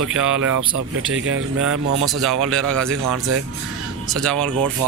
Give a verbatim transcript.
तो क्या हाल है आप सबके? ठीक है। मैं मोहम्मद सजावल डेरा गाजी खान से, सजावल गोट